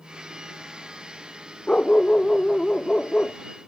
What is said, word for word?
(no speech)